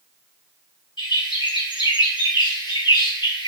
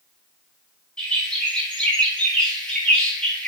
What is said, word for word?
(no speech)